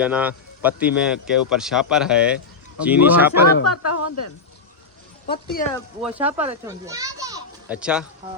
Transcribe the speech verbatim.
ना पत्ती में के ऊपर शापर है, चीनी शापर है। पत्ती वो शापर है। अच्छा।